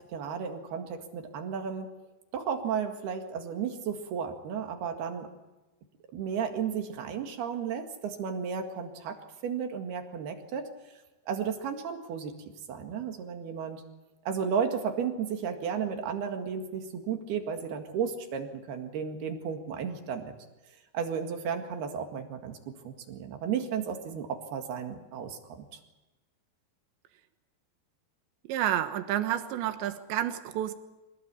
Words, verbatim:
gerade im Kontext mit anderen doch auch mal vielleicht also nicht sofort, ne, aber dann mehr in sich reinschauen lässt, dass man mehr Kontakt findet und mehr connected. Also das kann schon positiv sein, ne? Also wenn jemand also Leute verbinden sich ja gerne mit anderen, denen es nicht so gut geht, weil sie dann Trost spenden können. Den den Punkt meine ich damit. Also insofern kann das auch manchmal ganz gut funktionieren, aber nicht, wenn's aus diesem Opfersein rauskommt. Ja, und dann hast du noch das ganz große